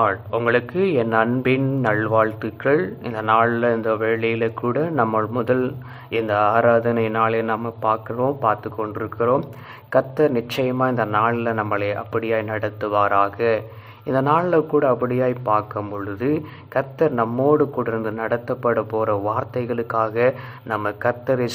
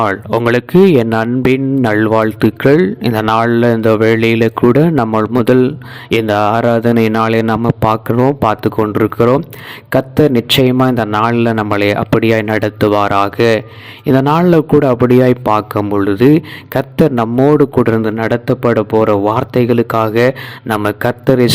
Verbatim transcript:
உங்களுக்கு என் அன்பின் நல்வாழ்த்துக்கள். இந்த நாளில் இந்த வேளையில் கூட நம்ம முதல் இந்த ஆராதனை நாளை நம்ம பார்க்குறோம் பார்த்து கொண்டிருக்கிறோம். கர்த்தர் நிச்சயமாக இந்த நாளில் நம்மளை அப்படியாய் நடத்துவாராக. இந்த நாளில் கூட அப்படியாய் பார்க்கும் பொழுது கர்த்தர் நம்மோடு கூட இருந்து நடத்தப்பட போகிற வார்த்தைகளுக்காக நம்ம கர்த்தரை